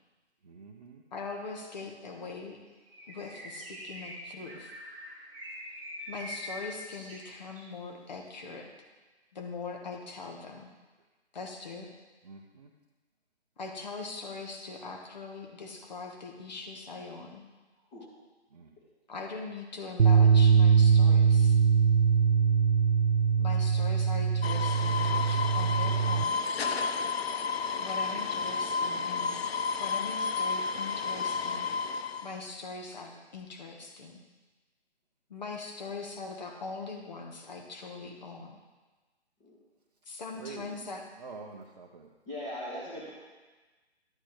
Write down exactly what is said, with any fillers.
I always get away with speaking my truth. My stories can become more accurate the more I tell them. That's true. Mm-hmm. I tell stories to accurately describe the issues I own. I don't need to embellish my stories. My stories are interesting on their own. When I'm interested in, when I'm interesting, my stories are interesting. My stories are the only ones I truly own. Sometimes I... Oh, I want to stop it. Yeah, that's a good...